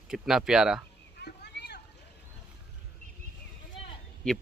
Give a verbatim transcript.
कितना प्यारा। ये